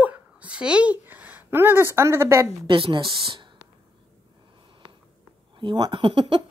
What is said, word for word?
See? None of this under the bed business. You want...